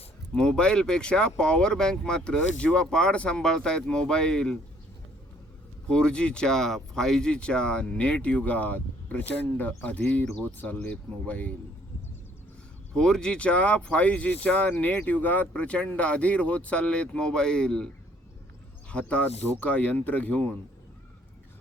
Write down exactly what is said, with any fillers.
मोबाईलपेक्षा power bank मात्र जीवापाड सांभाळतायत mobile. Four जीच्या five जीच्या नेट युगात प्रचंड अधीर होत चाललेत मोबाईल. फोर जीच्या फाय जीच्या नेट युगात प्रचंड अधीर होत चाललेत मोबाईल. हातात धोका यंत्र घेऊन